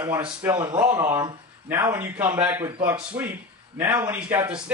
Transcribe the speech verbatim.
I want to spill and wrong arm. Now when you come back with buck sweep, now when he's got the